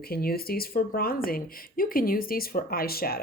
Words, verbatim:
You can use these for bronzing. You can use these for eyeshadow.